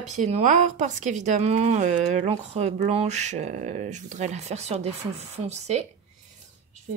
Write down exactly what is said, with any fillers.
Papier noir parce qu'évidemment euh, l'encre blanche, euh, je voudrais la faire sur des fonds foncés. Je vais